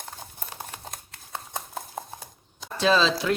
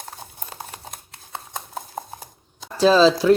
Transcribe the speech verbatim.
Chapter three.